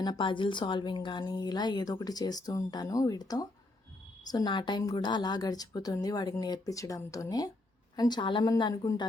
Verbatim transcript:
ఏదైనా puzzle solving కానీ ఇలా ఏదో ఒకటి చేస్తూ ఉంటాను వీడితో. సో నా టైం కూడా అలా గడిచిపోతుంది వాడికి నేర్పించడంతోనే. అండ్ చాలామంది అనుకుంటారు